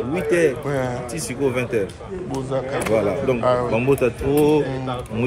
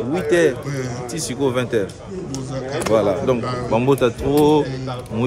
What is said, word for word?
huit heures, ouais. Tisiko vingt heures. Voilà, donc Bambota trop.